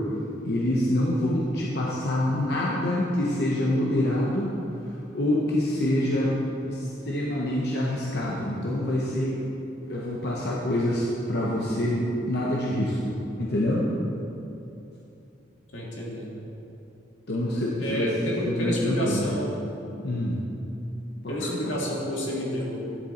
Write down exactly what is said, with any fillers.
Eles não vão te passar nada que seja moderado ou que seja extremamente arriscado. Então vai ser, eu vou passar coisas para você, nada de risco, entendeu? Tô entendendo. Então você... É, pela explicação, hum. pela explicação que você me deu,